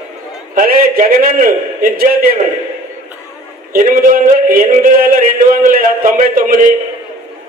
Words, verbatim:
అలాగే జగనన్న విద్యా దీవెన ఎనిమిది వందల ఎనిమిది వేల రెండు వందల తొంభై తొమ్మిది